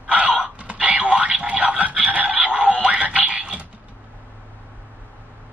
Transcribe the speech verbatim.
Oh, they locked me up and threw away the key.